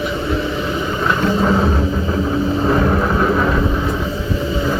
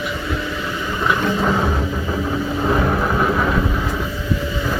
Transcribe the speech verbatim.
(no speech)